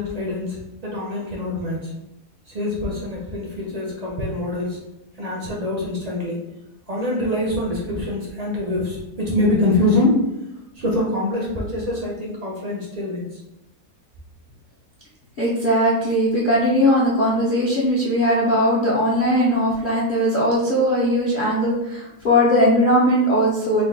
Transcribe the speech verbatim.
Guidance that online cannot match. Salesperson explain features, compare models, and answer doubts instantly. Online relies on descriptions and reviews, which may be confusing. So for complex purchases, I think offline still wins. Exactly. If we continue on the conversation which we had about the online and offline, there was also a huge angle for the environment also.